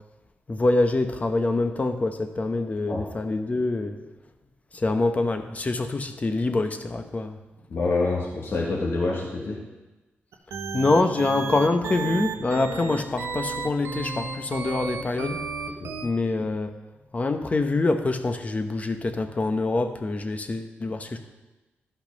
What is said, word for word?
voyager et travailler en même temps, quoi. Ça te permet de, de faire les deux. C'est vraiment pas mal. C'est surtout si t'es libre, et cetera, quoi. Bah voilà, c'est pour ça. Et toi, t'as des voyages cet été? Non, j'ai encore rien de prévu. Après, moi, je pars pas souvent l'été, je pars plus en dehors des périodes. Mais euh, rien de prévu. Après, je pense que je vais bouger peut-être un peu en Europe. Je vais essayer de voir ce que je